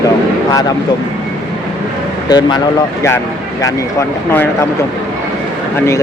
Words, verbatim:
ลองพาท่านผู้ชมเดินมาแล้วเลาะยานยานนี้ก่อนสักหน่อยนะท่านผู้ชมอันนี้